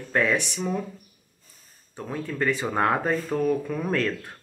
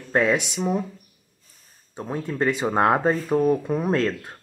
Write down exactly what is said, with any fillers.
péssimo. Tô muito impressionada e tô com medo.